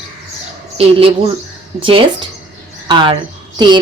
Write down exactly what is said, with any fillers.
এই লেবুর জেস্ট আর তেল